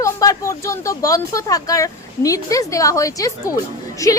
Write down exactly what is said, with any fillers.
সোমবার পর্যন্ত বন্ধ থাকার নির্দেশ দেওয়া হয়েছে স্কুল।